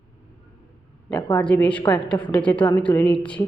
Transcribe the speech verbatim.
দেখো আর যে বেশ কয়েকটা ফুটেছে, তো আমি তুলে নিচ্ছি।